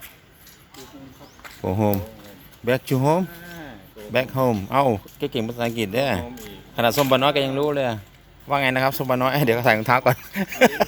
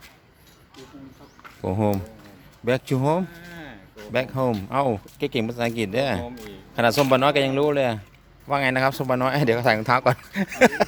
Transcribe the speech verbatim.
go home back to home back home เอ้าเก่งภาษาอังกฤษด้วยขนาดส้มบานน้อยก็ยังรู้เลยว่าไงนะครับส้มบานน้อยเดี๋ยวก็ใส่รองเท้าก่อน